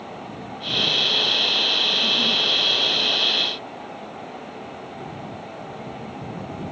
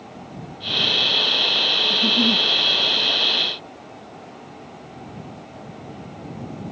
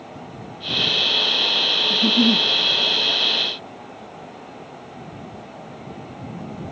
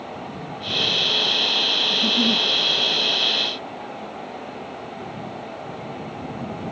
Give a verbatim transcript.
(no speech)